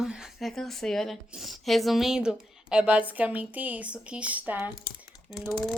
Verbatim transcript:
Até cansei, olha. Resumindo, é basicamente isso que está no